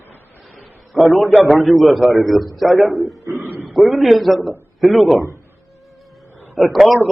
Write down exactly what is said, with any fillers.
ਕਾਨੂੰਨ ਜਾਂ ਬਣ ਜੂਗਾ ਸਾਰੇ ਗ੍ਰਸਤ ਚ ਆ ਜਾਣਗੇ, ਕੋਈ ਵੀ ਨਹੀਂ ਹਿੱਲ ਸਕਦਾ। ਹਿੱਲੂ ਕੌਣ? ਕੌਣ